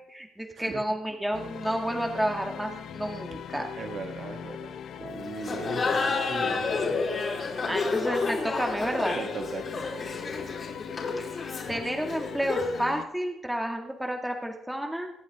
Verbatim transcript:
Dice que con un millón no vuelvo a trabajar más nunca. Es verdad, es verdad. Ah, entonces me toca a mí, ¿verdad? Tener un empleo fácil trabajando para otra persona